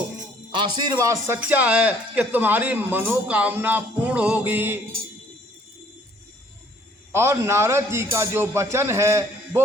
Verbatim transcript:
आशीर्वाद सच्चा है कि तुम्हारी मनोकामना पूर्ण होगी। और नारद जी का जो वचन है वो